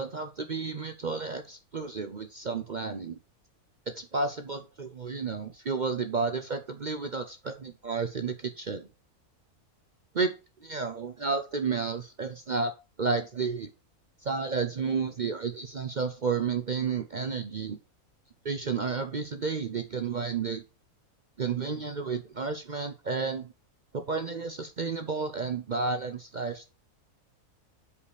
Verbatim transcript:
but have to be mutually exclusive with some planning. It's possible to, you know, fuel the body effectively without spending hours in the kitchen. Quick, you know, healthy meals and snack like the salad, smoothie are essential for maintaining energy. Nutrition are a busy day. They combine the convenience with nourishment and supporting a sustainable and balanced life.